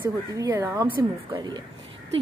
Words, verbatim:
से होती हुई आराम से मूव कर रही है। तो